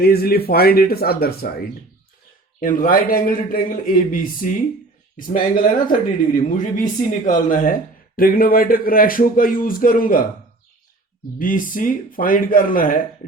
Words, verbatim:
easily find its other side. In right angle triangle A B C, इसमें angle है ना thirty degree, मुझे B C निकालना है, ट्रिग्नोमेट्रिक रेशो का यूज करूंगा, B C फाइंड करना है।